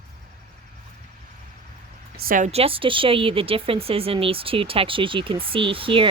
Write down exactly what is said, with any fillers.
So just to show you the differences in these two textures, you can see here